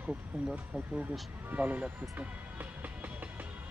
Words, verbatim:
খুব সুন্দর, খাইতেও বেশ ভালো লাগতেছে।